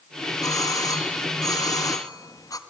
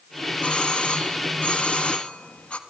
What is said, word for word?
(no speech)